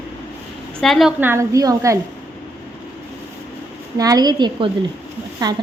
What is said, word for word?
సరేలే ఒక నాలుగు తీ వంకాయలు, నాలుగే తీ, ఎక్కువ వద్దులే. సాయంత్రం